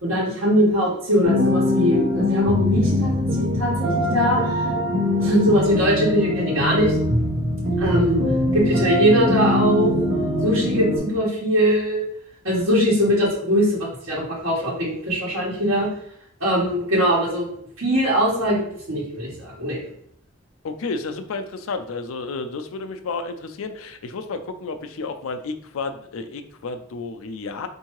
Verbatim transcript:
Und dadurch haben die ein paar Optionen, also sowas wie, also wir haben auch einen Griechen tatsächlich da, sowas wie Deutsche kenne ich gar nicht. Ähm, gibt Italiener da auch, Sushi gibt es super viel. Also Sushi ist somit das Größte, was sich ja noch verkauft, auch wegen Fisch wahrscheinlich wieder. Ähm, genau, aber so viel Auswahl gibt es nicht, würde ich sagen. Nee. Okay, ist ja super interessant. Also äh, das würde mich mal interessieren. Ich muss mal gucken, ob ich hier auch mal Ecuadoriat